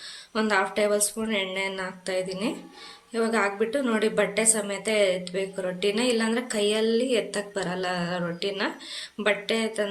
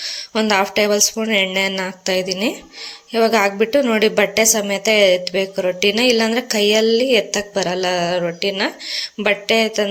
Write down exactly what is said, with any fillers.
ಒಂದು half table spoon ಎಣ್ಣೆಯನ್ನು ಹಾಕ್ತಾಯಿದ್ದೀನಿ. ಇವಾಗ ಹಾಕ್ಬಿಟ್ಟು ನೋಡಿ ಬಟ್ಟೆ ಸಮೇತ ಎತ್ತಬೇಕು ರೊಟ್ಟಿನ, ಇಲ್ಲಾಂದರೆ ಕೈಯಲ್ಲಿ ಎತ್ತಕ್ಕೆ ಬರಲ್ಲ ರೊಟ್ಟಿನ. ಬಟ್ಟೆ